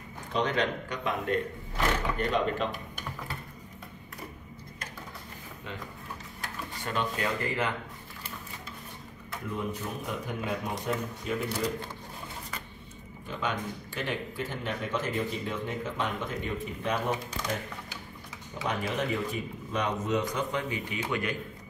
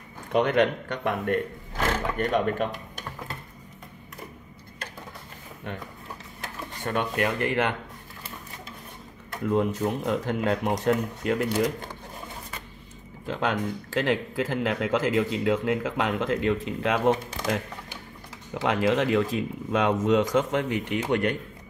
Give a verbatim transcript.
có cái rãnh các bạn để giấy vào bên trong. Đây. Sau đó kéo giấy ra, luồn xuống ở thân nẹp màu xanh phía bên dưới. Các bạn cái này cái thân nẹp này có thể điều chỉnh được nên các bạn có thể điều chỉnh ra vô. Đây. Các bạn nhớ là điều chỉnh vào vừa khớp với vị trí của giấy.